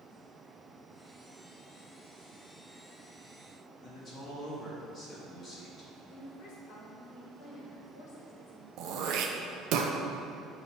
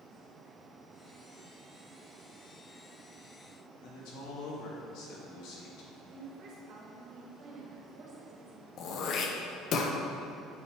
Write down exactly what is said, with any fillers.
Then it's all over, said Lucy. In the first column, we played it with forces.